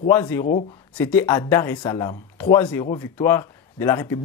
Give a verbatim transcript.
trois zéro, c'était à Dar es Salaam. trois zéro victoire de la République